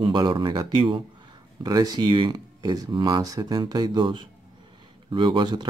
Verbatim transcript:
un valor negativo, recibe es más setenta y dos, luego hace otra